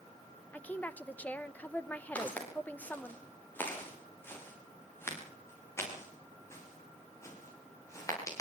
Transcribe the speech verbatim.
I came back to the chair and covered my head over, hoping someone...